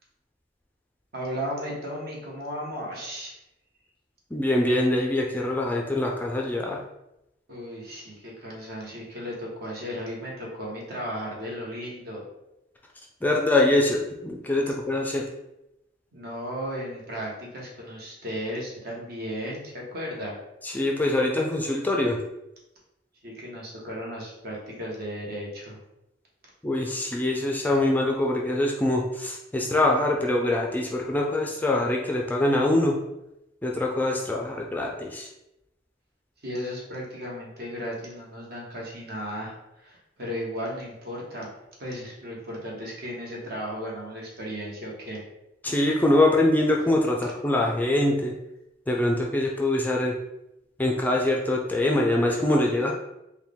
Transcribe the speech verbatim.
Háblame, Tommy, ¿cómo vamos? Bien, bien, David, aquí relajadito en la casa ya. Uy, sí, qué cansancio y qué le tocó hacer. Hoy me tocó a mí trabajar de lo lindo. ¿Verdad? ¿Y eso? ¿Qué le tocó hacer? No, en prácticas con usted, usted también, ¿se acuerda? Sí, pues ahorita en consultorio. Sí, que nos tocaron las prácticas de derecho. Uy, sí, eso está muy maluco porque eso es como, es trabajar, pero gratis, porque una cosa es trabajar y que le pagan a uno, y otra cosa es trabajar gratis. Sí, eso es prácticamente gratis, no nos dan casi nada, pero igual no importa. Pues lo importante es que en ese trabajo ganamos experiencia o qué. Sí, que uno va aprendiendo cómo tratar con la gente, de pronto que se puede usar en, en cada cierto tema, y además cómo le llega.